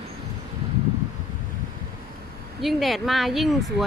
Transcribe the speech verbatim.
ยิ่งแดดมายิ่งสวย